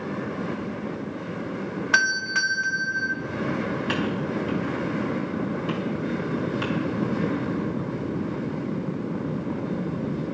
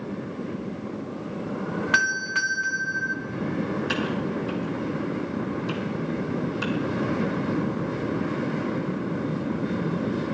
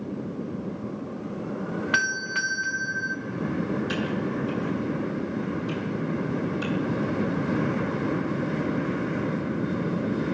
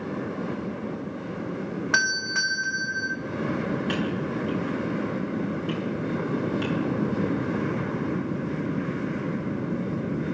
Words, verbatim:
(no speech)